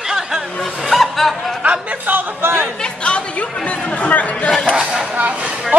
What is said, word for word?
I missed all the fun. You missed all the euphemism commercials.